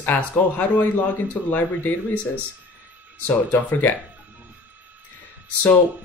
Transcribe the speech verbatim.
ask, oh, how do I log into the library databases? So don't forget. So